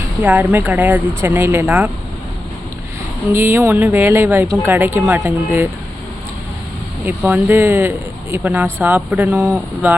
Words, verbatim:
யாருமே கிடையாது சென்னையிலலாம். இங்கேயும் ஒன்றும் வேலை வாய்ப்பும் கிடைக்க மாட்டேங்குது. இப்போ வந்து இப்போ நான் சாப்பிடணும்,